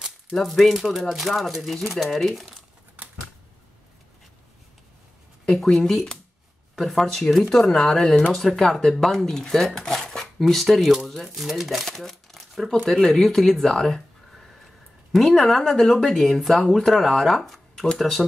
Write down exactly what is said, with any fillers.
l'avvento della Giara dei Desideri, e quindi per farci ritornare le nostre carte bandite misteriose nel deck per poterle riutilizzare. Ninna Nanna dell'Obbedienza, ultra rara, oltre a